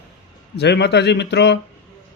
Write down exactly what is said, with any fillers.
જય માતાજી મિત્રો,